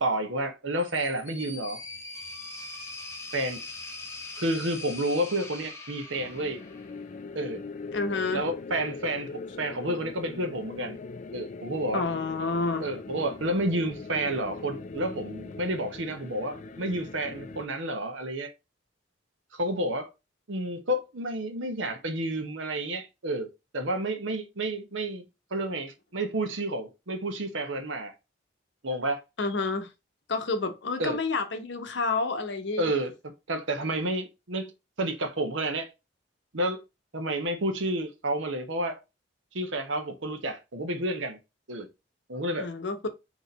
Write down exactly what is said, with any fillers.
ต่ออีกว่าแล้วแฟนล่ะไม่ยืมหรอแฟนคือคือผมรู้ว่าเพื่อนคนเนี้ยมีแฟนเว้ยเอออ่าฮะแล้วแฟนแฟนแฟนของเพื่อนคนนี้ก็เป็นเพื่อนผมเหมือนกันเออผมก็บอกอ๋อเออผมก็บอกแล้วไม่ยืมแฟนเหรอคนแล้วผมไม่ได้บอกชื่อนะผมบอกว่าไม่ยืมแฟนคนนั้นเหรออะไรเงี้ยเขาก็บอกว่าอืมก็ไม่ไม่อยากไปยืมอะไรเงี้ยเออแต่ว่าไม่ไม่ไม่ไม่เขาเรียกไงไม่พูดชื่อของไม่พูดชื่อแฟนคนนั้นมางงปะอ่าฮะก็คือแบบเออก็ไม่อยากไปยืมเขาอะไรเงี้ยเออแต่แต่ทำไมไม่นึกสนิทกับผมขนาดนี้แล้วทำไมไม่พูดชื่อเขามาเลยเพราะว่าชื่อแฟนเขาผมก็รู้จักผมก็เป็นเพื่อนกันเออผมก็เลยแบบก็